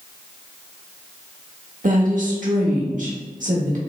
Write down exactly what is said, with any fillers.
"That is strange," said the